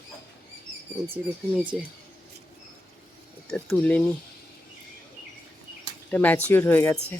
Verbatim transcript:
এই যে দেখুন, এই যে এটা তুলে নি, এটা ম্যাচিওর হয়ে গেছে।